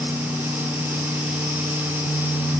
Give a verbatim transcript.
(no speech)